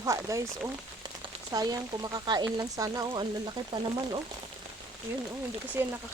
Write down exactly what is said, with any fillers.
Ha guys, oh. Sayang kung makakain lang sana, oh. Ang lalaki pa naman, oh. Yun, oh. Hindi kasi yan nakakain.